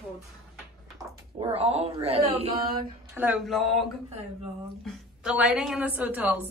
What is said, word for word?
We're all ready. Hello vlog. Hello vlog. Hello vlog. The lighting in this hotel is